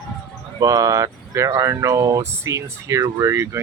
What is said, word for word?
but there are no scenes here where you're going